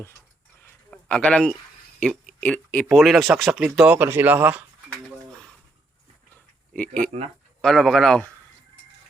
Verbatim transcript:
Ang kanang ipuli ng saksak dito kana sila ha. I, i, ano ba kana oh?